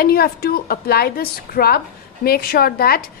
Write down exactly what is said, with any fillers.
When you have to apply this scrub, make sure that